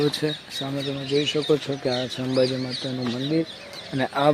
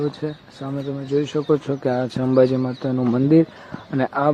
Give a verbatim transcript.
છે સામે તમે જોઈ શકો છો કે આ છે અંબાજી માતાનું મંદિર અને આ